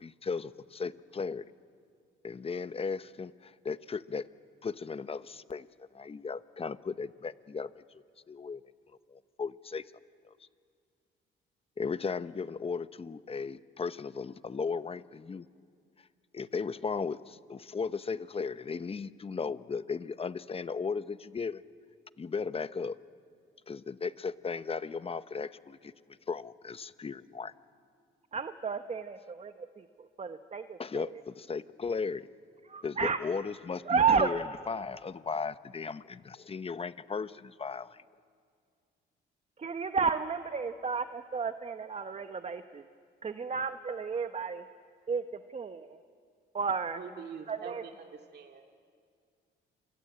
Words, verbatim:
He tells them for the sake of clarity, and then asks him that trick that puts him in another space. And now you got to kind of put that back. You got to make sure he's still wearing that uniform before you say something else. Every time you give an order to a person of a, a lower rank than you, if they respond with for the sake of clarity, they need to know that they need to understand the orders that you're giving. You better back up, because the next set things out of your mouth could actually get you in trouble as superior rank. I'm gonna start saying it for regular people for the sake of clarity. Yep, for the sake of clarity, because the orders must be clear and defined. Otherwise, the damn the senior ranking person is violated. Kid, you gotta remember that, so I can start saying that on a regular basis. Because you know I'm telling everybody it depends. Or help me understand.